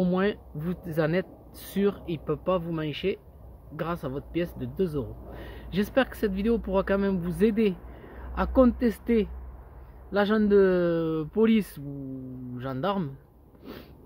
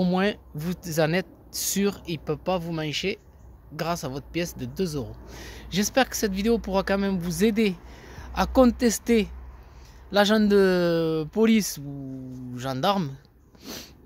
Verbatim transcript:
Au moins, vous en êtes sûr, il ne peut pas vous manger grâce à votre pièce de deux euros. J'espère que cette vidéo pourra quand même vous aider à contester l'agent de police ou gendarme